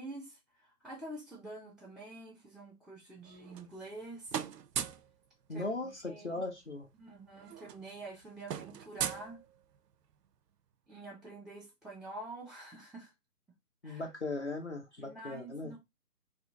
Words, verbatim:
Aí tava estudando também, fiz um curso de inglês. Terminei. Nossa, que ótimo. Uhum, terminei, aí fui me aventurar em aprender espanhol. Bacana, bacana. Mas,